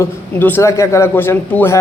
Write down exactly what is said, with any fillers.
दूसरा क्या करा, क्वेश्चन टू है